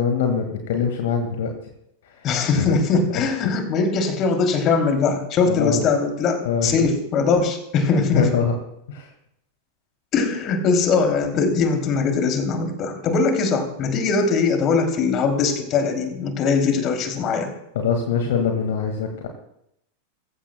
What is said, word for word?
زماننا ما بنتكلمش معاك دلوقتي. ما يمكن عشان كده ما رضيتش اكمل بقى، شفت اه. المستقبل قلت لا اه. سيف ما يضربش. اه. بس اه يعني ده- دي من ضمن الحاجات اللي لازم عملتها. طب اقول لك ايه صح، ما تيجي دلوقتي ايه ادور لك في الهارد ديسك بتاعي القديم من خلال الفيديو ده وتشوفه معايا. خلاص ماشي، يلا بينا، عايزك.